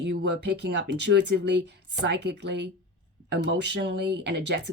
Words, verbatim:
You were picking up intuitively, psychically, emotionally, energetically.